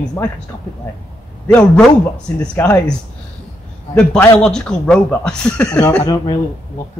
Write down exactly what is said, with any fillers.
microscopically. They are robots in disguise. They're biological robots. I don't, I don't really look at